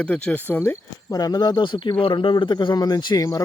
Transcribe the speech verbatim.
అయితే చేస్తుంది. మరి అన్నదాత సుఖీభావ రెండో విడతకు సంబంధించి మరొక